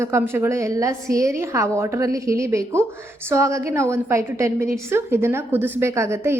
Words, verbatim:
ಪೋಷಕಾಂಶಗಳು ಎಲ್ಲ ಸೇರಿ ಆ ವಾಟರಲ್ಲಿ ಇಳಿಬೇಕು. ಸೊ ಹಾಗಾಗಿ ನಾವು ಒಂದು ಫೈವ್ ಟು ಟೆನ್ ಮಿನಿಟ್ಸು ಇದನ್ನು ಕುದಿಸ್ಬೇಕಾಗತ್ತೆ.